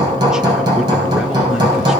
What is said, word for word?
which would revel in